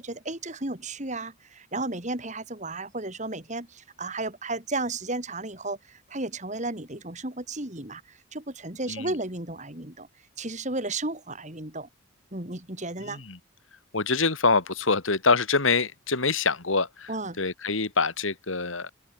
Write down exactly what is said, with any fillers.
觉得，诶，这个很有趣啊，然后每天陪孩子玩儿，或者说每天啊，还有还有这样时间长了以后，它也成为了你的一种生活记忆嘛，就不纯粹是为嗯。了运动而运动，其实是为了生活而运动。嗯，你你觉得呢？嗯，我觉得这个方法不错，对，倒是真没真没想过。嗯。对，可以把这个